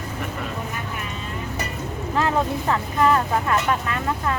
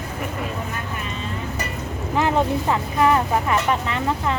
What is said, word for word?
ขอบคุณนะคะหน้าโรบินสันค่ะสาขาปากน้ำนะคะ